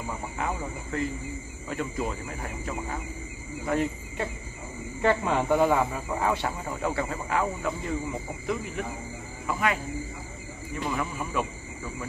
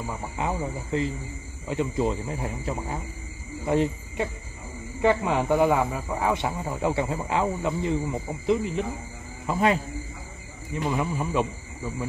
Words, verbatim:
mà mặc áo rồi là khi ở trong chùa thì mấy thầy không cho mặc áo, tại vì các các mà người ta đã làm ra có áo sẵn hết rồi, đâu cần phải mặc áo giống như một ông tướng đi lính, không hay, nhưng mà không không đụng đụng mình